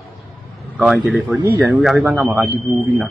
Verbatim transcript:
Quand il téléphonie, il y a eu un rendez-vous.